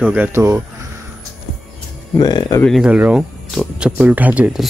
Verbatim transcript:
हो गया, तो मैं अभी निकल रहा हूँ। तो चप्पल उठा दे इधर